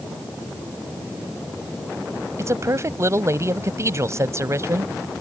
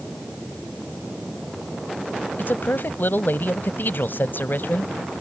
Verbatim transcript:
"It's a perfect little Lady of the Cathedral," said Sir Richmond.